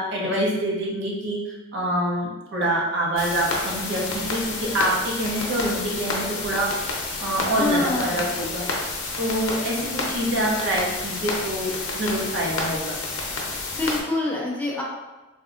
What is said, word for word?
Advice दे देंगे कि अम, थोड़ा आवाज़ आप कम किया कीजिए, क्योंकि आपके कहने से और उनके कहने से थोड़ा अ, और ज़्यादा हाँ, फ़र्क होगा। तो ऐसी कुछ चीज़ें आप ट्राई कीजिए तो ज़रूर फ़ायदा होगा। बिल्कुल जी।